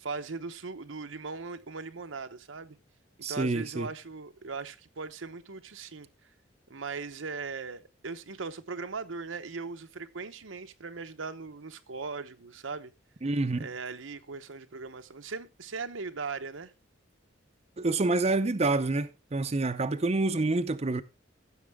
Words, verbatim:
fazer do, su do limão uma, uma limonada, sabe? Então, às Sim, vezes, eu sim. acho, eu acho que pode ser muito útil, sim. Mas, é... Eu, então, eu sou programador, né? E eu uso frequentemente para me ajudar no, nos códigos, sabe? Uhum. É, ali, correção de programação. Você, você é meio da área, né? Eu sou mais na área de dados, né? Então, assim, acaba que eu não uso muita programação.